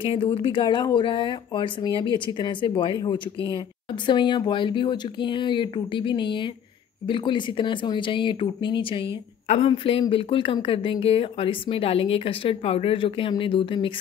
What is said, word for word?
दूध भी गाढ़ा हो रहा है और सेवइयाँ भी अच्छी तरह से बॉयल हो चुकी हैं। अब सेवइयाँ बॉयल भी हो चुकी हैं, ये टूटी भी नहीं है, बिल्कुल इसी तरह से होनी चाहिए, ये टूटनी नहीं चाहिए। अब हम फ्लेम बिल्कुल कम कर देंगे और इसमें डालेंगे कस्टर्ड पाउडर जो कि हमने दूध में मिक्स